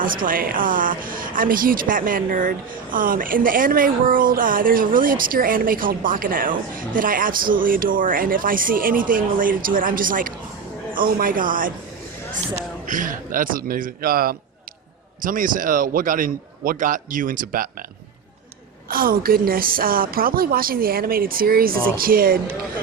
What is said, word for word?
Cosplay. Uh, I'm a huge Batman nerd. Um, in the anime world, uh, there's a really obscure anime called Baccano that I absolutely adore, and if I see anything related to it, I'm just like, oh my god. So that's amazing. Uh, tell me, uh, what got in? What got you into Batman? Oh goodness, uh, probably watching the animated series as oh. a kid.